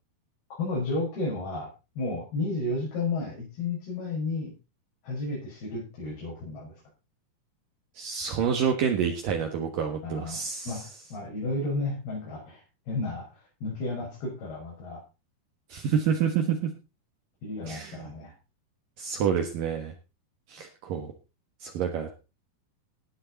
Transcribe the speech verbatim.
この条件は、もうにじゅうよじかんまえ、いちにちまえに初めて知るっていう条件なんですか？その条件で行きたいなと僕は思ってまあす。まあ、まあ、いろいろね、なんか変な抜け穴作ったらまた、キリがないからね。そうですね。こう、そうだから